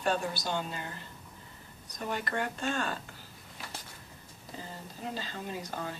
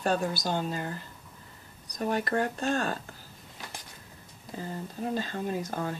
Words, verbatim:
feathers on there. So I grabbed that. And I don't know how many's on